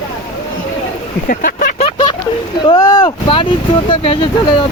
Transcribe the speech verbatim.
ও পানি চোখে ভেসে চলে যাচ্ছে।